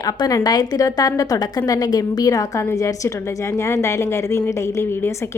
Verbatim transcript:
അപ്പം രണ്ടായിരത്തി ഇരുപത്തി ആറിൻ്റെ തുടക്കം തന്നെ ഗംഭീരമാക്കാമെന്ന് വിചാരിച്ചിട്ടുണ്ട് ഞാൻ ഞാൻ എന്തായാലും കരുതി ഇനി ഡെയിലി വീഡിയോസൊക്കെ